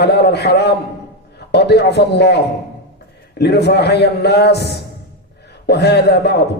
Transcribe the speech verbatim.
halal al haram, adhi'af Allah lirfahiyan nas wa hadha ba'd.